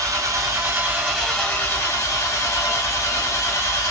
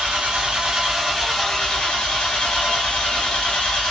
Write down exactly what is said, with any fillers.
(no speech)